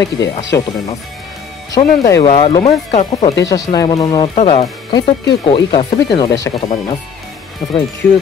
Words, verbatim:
駅で足を止めます。少年台はロマンスカーこそ停車しないものの、ただ快速急行以下全ての列車が止まります。さすがに急